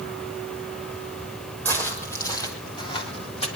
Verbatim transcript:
(no speech)